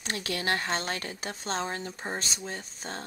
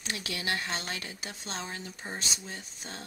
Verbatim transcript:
Again, I highlighted the flower in the purse with uh,